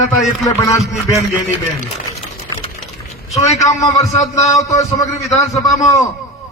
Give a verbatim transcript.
એટલે બનાસની બેન ગેની બેન. સો એ ગામમાં વરસાદ ના આવતો હોય સમગ્ર વિધાનસભામાં